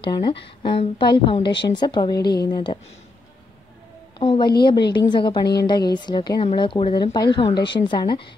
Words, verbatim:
ആണ് pile foundations provide ചെയ്യുന്നത്. വലിയ ബിൽഡിങ്സ് ഒക്കെ പണിയേണ്ട കേസിലൊക്കെ നമ്മൾ കൂടുതലും പൈൽ ഫൗണ്ടേഷൻസ് ആണ്